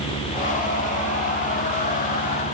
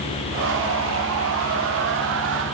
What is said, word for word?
(no speech)